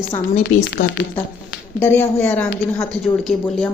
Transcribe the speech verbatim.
ਸਾਹਮਣੇ ਪੇਸ਼ ਕਰ ਦਿੱਤਾ। ਡਰਿਆ ਹੋਇਆ ਰਾਮਦੀਨ ਹੱਥ ਜੋੜ ਕੇ ਬੋਲਿਆ,